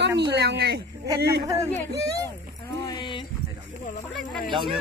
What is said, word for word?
ก็มีแล้วไงเห็ดน้ำผึ้ง